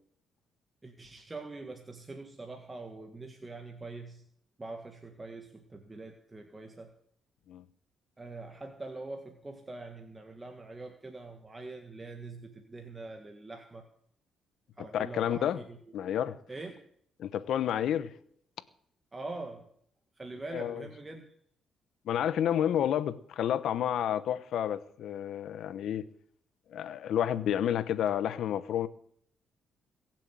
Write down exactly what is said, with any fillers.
الشوي بستسهله الصراحة، وبنشوي يعني كويس، بعرف أشوي كويس وبتتبيلات كويسة. مم. آه، حتى اللي هو في الكفتة يعني بنعمل لها معيار كده معين، اللي هي نسبة الدهنة للحمة انت على بتاع كل الكلام 4 ده كيلو معيار؟ إيه؟ انت بتوع المعايير؟ آه خلي بالك ايوه مهم ماشي. جدا. ما انا عارف انها مهمه والله، بتخليها طعمها تحفه، بس آه، يعني ايه، آه، الواحد بيعملها كده لحمه مفرومه